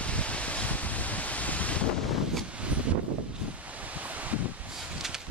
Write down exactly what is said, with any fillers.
(no speech)